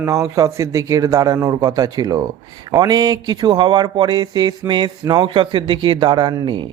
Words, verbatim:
নওশাদ সিদ্দিকীর দাঁড়ানোর কথা ছিল। অনেক কিছু হওয়ার পরে শেষমেশ নওশাদ সিদ্দিকী দাঁড়াননি।